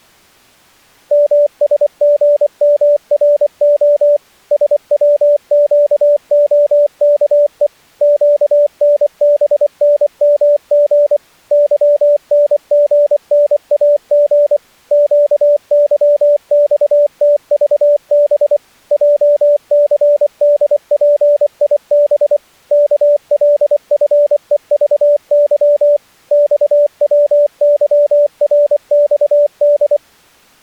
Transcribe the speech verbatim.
(no speech)